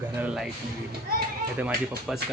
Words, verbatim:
घराला लाईट नाही गेली, नाही तर माझे पप्पाच